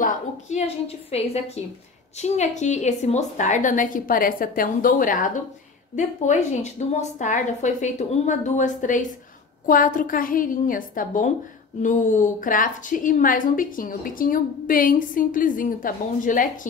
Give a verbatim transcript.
Lá, o que a gente fez aqui? Tinha aqui esse mostarda, né, que parece até um dourado. Depois, gente, do mostarda foi feito uma, duas, três, quatro carreirinhas, tá bom? No craft e mais um biquinho. O biquinho bem simplesinho, tá bom? De lequinho.